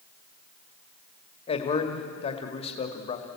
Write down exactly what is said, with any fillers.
Edward, Doctor Ruth spoke abruptly.